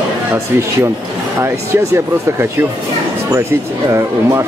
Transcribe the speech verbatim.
освещен. А сейчас я просто хочу спросить э, у Маши.